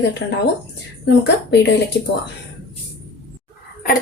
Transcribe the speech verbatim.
ചെയ്തിട്ടുണ്ടാവും. നമുക്ക് വീഡിയോയിലേക്ക് പോവാം.